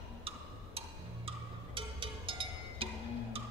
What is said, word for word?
(no speech)